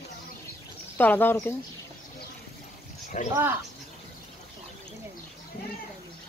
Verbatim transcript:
তো আলাদা আর কেন